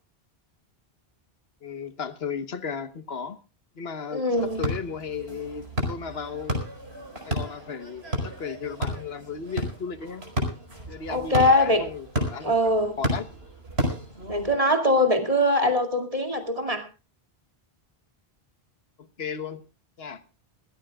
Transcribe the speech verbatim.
Ừ, tạm thời chắc là không có, nhưng mà sắp tới Ừ. mùa hè thì tôi mà vào Sài Gòn là phải chắc phải nhờ bạn làm hướng dẫn viên du lịch đấy nhá, đưa đi ăn Ok, đi uống cái vậy. không thì ăn Ừ, khó lắm. bạn cứ nói tôi, bạn cứ alo Tôn Tiến là tôi có mặt. Ok luôn nha.